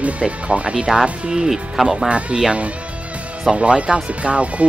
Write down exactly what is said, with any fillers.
Limited ของ Adidas ที่ทำออกมาเพียงสองร้อยเก้าสิบเก้าคู่